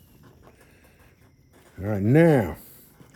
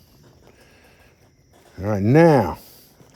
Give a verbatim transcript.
All right, now